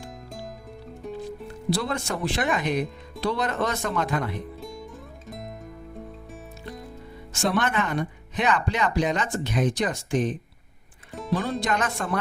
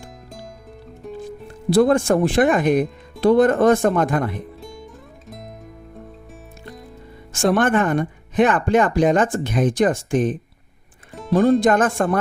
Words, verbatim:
जोवर संशय आहे तोवर असमाधान आहे. समाधान हे आपले आपल्यालाच घ्यायचे असते. म्हणून ज्याला समाधान